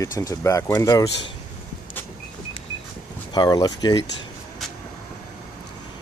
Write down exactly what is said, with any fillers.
Tinted back windows, power lift gate.